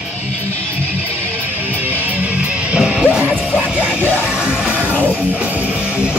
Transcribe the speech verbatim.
Let's fucking go!